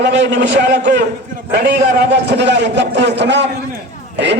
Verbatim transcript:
నలభై నిమిషాలకు రెడీగా రావాల్సిందిగా విజ్ఞప్తి చేస్తున్నాం.